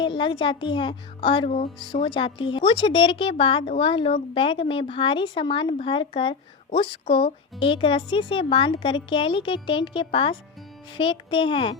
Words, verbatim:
लग जाती है और वो सो जाती है। कुछ देर के बाद वह लोग बैग में भारी सामान भरकर उसको एक रस्सी से बांधकर कैली के टेंट के पास फेंकते हैं।